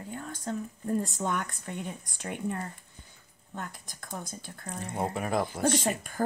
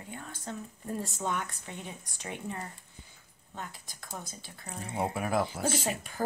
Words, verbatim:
Pretty awesome. Then this locks for you to straighten or lock it to close it to curly hair. Open it up. Let's Look, it's see. like